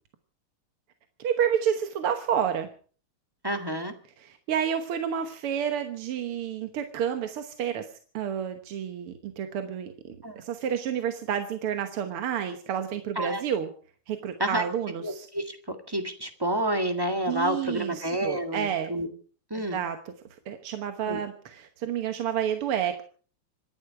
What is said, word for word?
Que me permitisse estudar fora. Aham. E aí eu fui numa feira de intercâmbio, essas feiras, hã, de intercâmbio e Hã. essas feiras de universidades internacionais, que elas vêm para o Aham. Brasil, recrutar Aham, alunos. que tipo que expõe, né, lá o programa Isso, dela e é, tudo. Hum. exato, f f eh, Hum. chamava, se eu não me engano chamava EduEx.